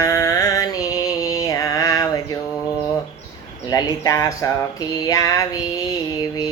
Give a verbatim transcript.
આવજો. લલિતા સખી આવી